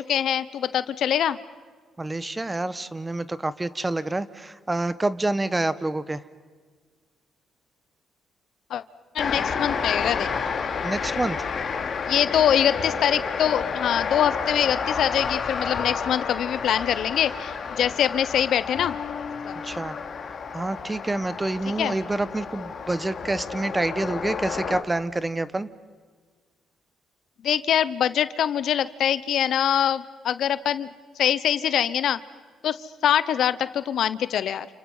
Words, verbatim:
के हैं, तू बता, तू चलेगा? मलेशिया यार, सुनने में तो काफी अच्छा लग रहा है। अ, कब जाने का है आप लोगों के? अब नेक्स्ट मंथ रहेगा देख। Next month? ये तो इकतीस तारीख तो, हाँ, दो हफ्ते में इकतीस आ जाएगी, फिर मतलब नेक्स्ट मंथ कभी भी प्लान कर लेंगे, जैसे अपने सही बैठे ना तब। अच्छा। हाँ ठीक है, मैं तो इन ठीक है। हूँ। एक बार आप मेरे को बजट का एस्टिमेट आइडिया दोगे, कैसे क्या प्लान करेंगे अपन? देख यार, बजट का मुझे लगता है कि है ना, अगर अपन सही सही से जाएंगे ना, तो साठ हजार तक तो तू मान के चले यार।